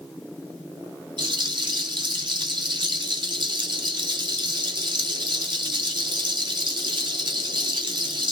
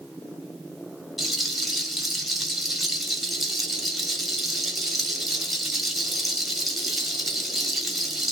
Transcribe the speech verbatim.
(no speech)